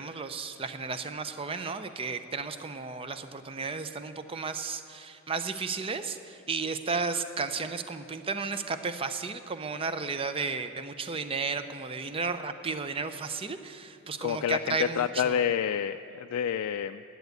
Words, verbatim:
los, la generación más joven, ¿no? De que tenemos como las oportunidades están un poco más, más difíciles y estas canciones como pintan un escape fácil, como una realidad de, de mucho dinero, como de dinero rápido, dinero fácil, pues como, como que, que la gente trata mucho. de... de...